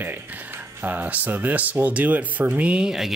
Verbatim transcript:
Okay, uh, so this will do it for me. Again,